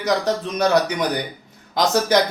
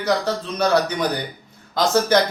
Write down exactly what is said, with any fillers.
करतात जुन्नर हद्दीमध्ये असं त्या